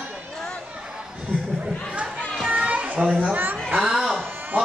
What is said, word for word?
อะไรครับอ้าว